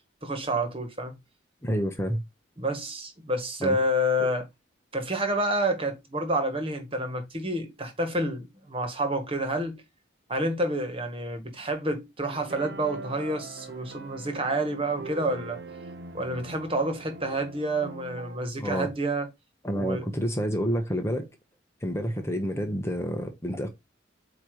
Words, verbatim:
تخش على طول، فاهم. ايوه فعلا. بس بس اه. آه كان في حاجة بقى كانت برضه على بالي. انت لما بتيجي تحتفل مع اصحابك كده، هل هل انت ب يعني بتحب تروح حفلات بقى وتهيص وصوت مزيكا عالي بقى وكده، ولا ولا بتحبوا تقعدوا في حتة هادية، م- مزيكا اه هادية انا و... كنت لسه عايز اقول لك، خلي بالك، امبارح كانت عيد ميلاد آه، بنت اخو.